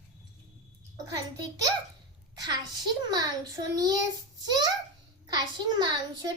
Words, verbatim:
ওখান থেকে খাসির মাংস নিয়ে এসছে। খাসির মাংস